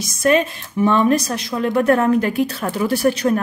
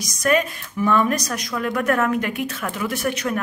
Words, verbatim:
ისე მავნე საშუალება და რა მინდა გითხრათ, როდესაც ჩვენ